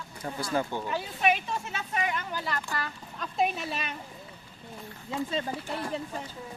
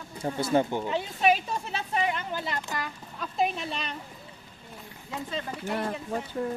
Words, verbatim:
Tapos na po. Ayun sir, ito sila sir ang wala pa. After na lang. Yan sir, balik kayo yan sir.